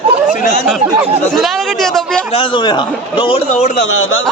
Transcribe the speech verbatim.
സിനാനെ കിട്ടിയ തൊപ്പിയാ ഓടുന്ന ഓടുന്ന